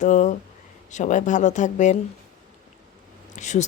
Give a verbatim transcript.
তো সবাই ভালো থাকবেন, সুস্থ